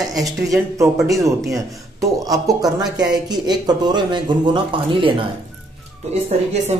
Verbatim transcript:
Astringent properties होती हैं। तो आपको करना क्या है कि एक कटोरे में गुनगुना पानी लेना है। तो इस तरीके से